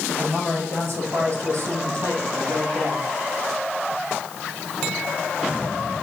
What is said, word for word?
The Hummer had gone so far as to assume the type of a red death.